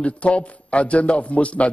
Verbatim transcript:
the top agenda of most Nigerians.